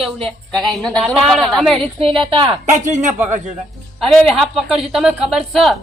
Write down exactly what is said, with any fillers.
એવું લે કાકા એમનો અમે રિસ્ક નહીં લેતા કાચી ના પકડજો અરે હા પકડજો તમને ખબર છે